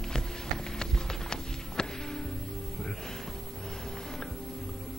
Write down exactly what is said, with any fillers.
(no speech)